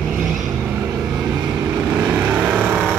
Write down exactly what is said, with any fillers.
(no speech)